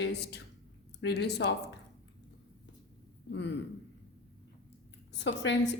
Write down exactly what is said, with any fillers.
taste really soft. Mm. So friends,